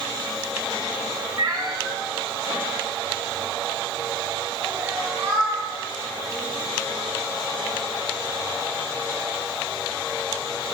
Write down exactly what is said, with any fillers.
(no speech)